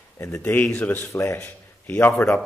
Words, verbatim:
In the days of his flesh, he offered up